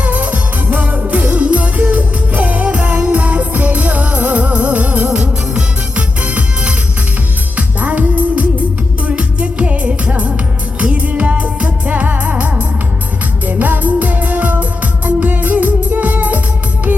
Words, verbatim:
모두 모두 대박났어요. 마음이 울적해서 길을 나섰다. 내 맘대로